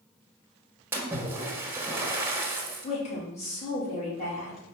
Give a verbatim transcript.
Wickham's so very bad.